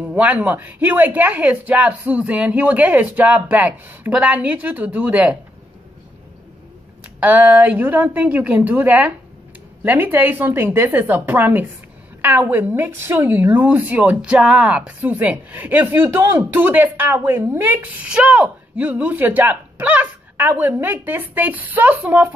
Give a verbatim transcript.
one month. He will get his job, Susan. He will get his job back. But I need you to do that. Uh, you don't think you can do that? Let me tell you something. This is a promise. I will make sure you lose your job, Susan. If you don't do this, I will make sure you lose your job. Plus, I will make this state so small for